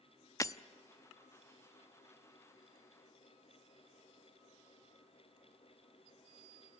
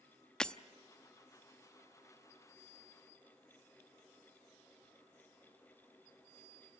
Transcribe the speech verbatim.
(no speech)